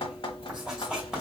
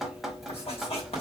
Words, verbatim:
(no speech)